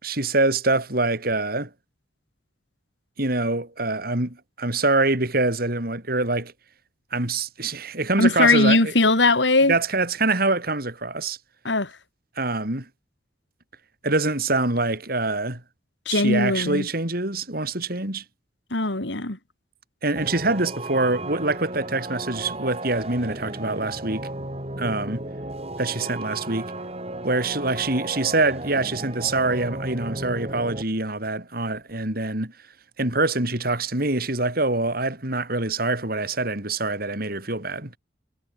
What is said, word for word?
she says stuff like, uh, you know, uh, I'm I'm sorry because I didn't want, or like, I'm. It comes I'm across sorry as you I, feel that way. That's that's kind of how it comes across. Ugh. Um, it doesn't sound like uh, she actually changes, wants to change. Oh yeah. And and she's had this before, like with that text message with Yasmin that I talked about last week, um, that she sent last week, where she like she she said, yeah, she sent the sorry, I'm, you know, I'm sorry apology and all that, on, and then in person she talks to me, she's like, oh well, I'm not really sorry for what I said, I'm just sorry that I made her feel bad.